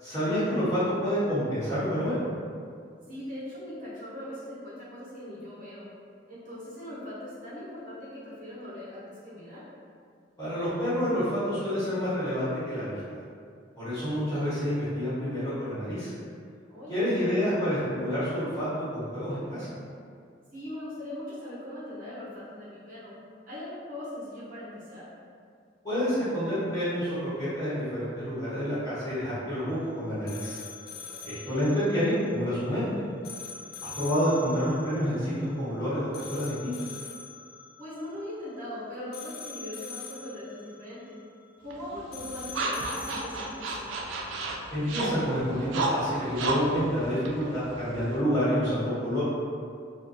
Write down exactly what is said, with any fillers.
¿Sabías que los gatos pueden compensar el olor? Sí, de hecho, mi cachorro a veces encuentra cosas que ni yo veo. Entonces, ¿el olfato es tan importante que prefieran oler antes que mirar? Para los perros el olfato suele ser más relevante que la vista. Por eso muchas veces investigan primero con la nariz. Oh, ya ¿Quieres veo. ideas para estimular su olfato con juegos en casa? Sí, me gustaría mucho saber cómo entrenar el olfato de mi perro. ¿Hay algún juego sencillo para empezar? Puedes esconder premios o croquetas en diferentes lugares de la casa y dejar que lo busque con la nariz. Esto le entretiene y estimula su mente. ¿Has probado a esconder los premios en sitios con olores o texturas distintas? Pues no lo había intentado, pero noto que me divierto más cuando el reto es diferente. ¿Cómo hago que uno antes de ver sencillo sin frustrar? Empieza con el comienzo fácil y luego aumenta la dificultad cambiando lugares y usando color.